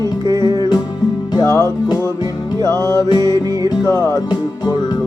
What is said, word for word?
கேளும் யாக்கோபின் யாவே நீர் காத்து கொள்ளும்.